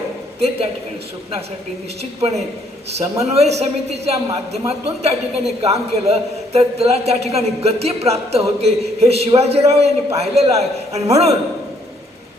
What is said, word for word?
ते त्या ठिकाणी सुटण्यासाठी निश्चितपणे समन्वय समितीच्या माध्यमातून त्या ठिकाणी काम केलं तर त्याला त्या ठिकाणी गती प्राप्त होते. हे शिवाजीराव यांनी पाहिलेलं आहे. आणि म्हणून